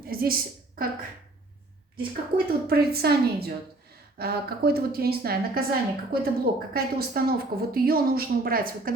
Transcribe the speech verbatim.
здесь как здесь какое-то вот прорицание идет, какое-то вот, я не знаю, наказание, какой-то блок, какая-то установка. Вот ее нужно убрать. Вот когда